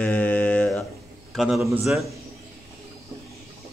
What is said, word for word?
Ee, kanalımızı